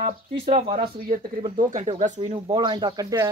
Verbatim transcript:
तीसरा वारा सुई है, तकरीबन दो घंटे हो गया सुई नूं बौल आइंदा कड्ढिया।